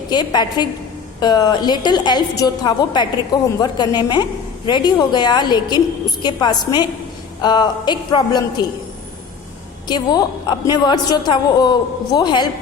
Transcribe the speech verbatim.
कि Patrick little elf जो था वो पैट्रिक को होमवर्क करने में रेडी हो गया, लेकिन उसके पास में आ, एक प्रॉब्लम थी कि वो अपने वर्ड्स जो था वो वो हेल्प